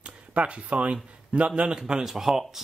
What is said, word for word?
Battery fine, none of the components were hot,